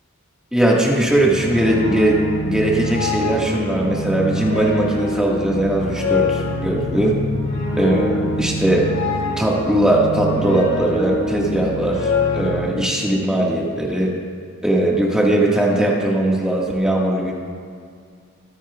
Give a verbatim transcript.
Ya çünkü şöyle düşün, gere, gere- gerekecek şeyler şunlar. Mesela bir cimbali makinesi alacağız, en az üç dört gözlü. Ee, işte tatlılar, tat dolapları, tezgahlar, e, işçilik maliyetleri. E, yukarıya bir tente yaptırmamız lazım yağmurlu gün.